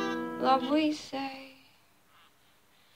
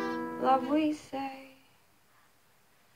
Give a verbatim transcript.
love we say.